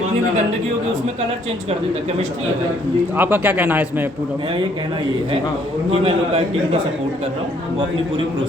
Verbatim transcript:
जितनी भी गंदगी होगी उसमें कलर चेंज कर देता है, केमिस्ट्री है। तो आपका क्या कहना है इसमें पूरा? मेरा ये कहना ये है कि मैं लोकायुक्त टीम को सपोर्ट कर रहा हूँ, वो अपनी पूरी